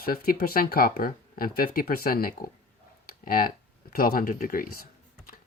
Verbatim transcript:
fifty percent copper and fifty percent nickel at twelve hundred degrees.